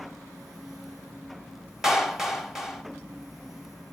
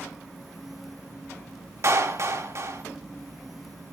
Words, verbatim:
(no speech)